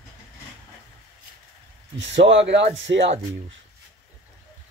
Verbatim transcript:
E só agradecer a Deus.